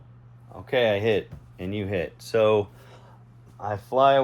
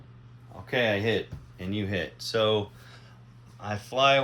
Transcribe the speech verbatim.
Okay, I hit, and you hit. So I fly away.